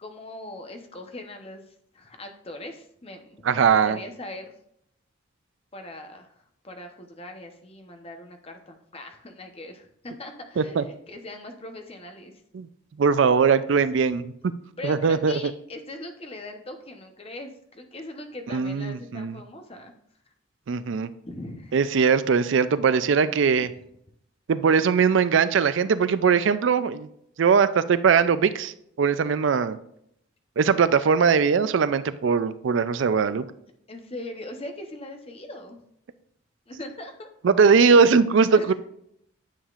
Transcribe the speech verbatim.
cómo escogen a los actores. Me, me Ajá. gustaría saber para, para juzgar y así mandar una carta. Ah, nada que ver. Que sean más profesionales. Por favor, actúen bien. Pero creo que esto es lo que le da el toque, ¿no crees? Creo que eso es lo que también la hace tan Ujú, famosa. ujú. Es cierto, es cierto. Pareciera que, que por eso mismo engancha a la gente. Porque, por ejemplo, yo hasta estoy pagando ViX por esa misma, esa plataforma de video solamente por, por la Rosa de Guadalupe. En serio, o sea que sí la he seguido. No te digo, es un gusto